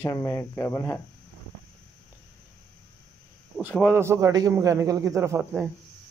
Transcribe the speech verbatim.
में कैबिन है। उसके बाद दोस्तों गाड़ी के मैकेनिकल की तरफ आते हैं।